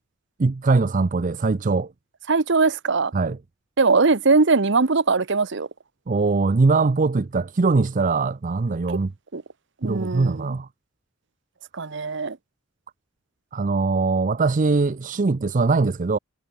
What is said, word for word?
いっかいの散歩で最長。最長ですか？はい。でも私全然にまん歩とか歩けますよ。おー、にまん歩といったらキロにしたら、なんだ、結よん構。キうロ分なのかん。な。ですかね。あのー私、趣味ってそんなないんですけど、